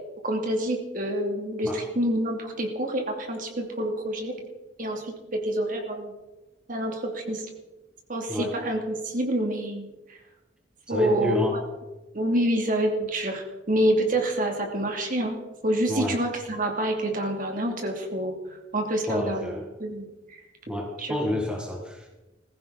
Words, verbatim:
Comme tu as dit, euh, le Ouais. strict minimum pour tes cours et après un petit peu pour le projet. Et ensuite, bah, tes horaires euh, à l'entreprise. Je pense que c'est pas Ouais. impossible, mais Ça va être dur, faut... hein. Oui, oui, ça va être dur. Mais peut-être ça, ça peut marcher, hein. Faut juste, si tu vois Ouais. que ça va pas et que tu as un burn-out, faut un peu slow Pas down. faire. Ouais, je pense que je vais faire ça.